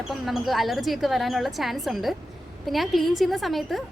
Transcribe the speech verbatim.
അപ്പം നമുക്ക് അലർജിയൊക്കെ വരാനുള്ള ചാൻസ് ഉണ്ട്. അപ്പം ഞാൻ ക്ലീൻ ചെയ്യുന്ന സമയത്ത്